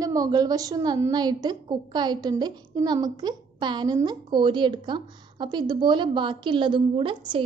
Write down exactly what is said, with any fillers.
ഇതിൻ്റെ മുകൾ വശം നന്നായിട്ട് കുക്കായിട്ടുണ്ട്. ഇനി നമുക്ക് പാനിൽ നിന്ന് കോരിയെടുക്കാം. അപ്പോൾ ഇതുപോലെ ബാക്കിയുള്ളതും കൂടെ ചെയ്ത്